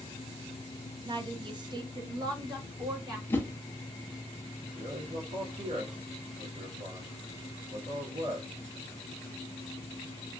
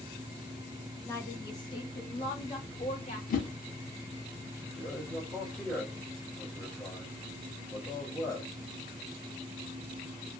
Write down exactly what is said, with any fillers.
Imagine you sleep with lame duck or caffeine. Really? Well, talk to your, of your thoughts. What's all left?